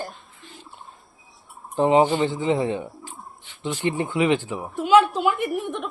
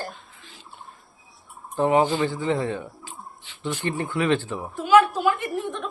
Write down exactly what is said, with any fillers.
তোমার মাকে বেঁচে দিলে হয়ে যাবে, তোর কিডনি খুলে বেঁচে দেবো। তোমার তোমার কিডনি দুটো